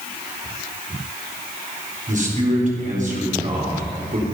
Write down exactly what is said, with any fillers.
The Spirit answered God.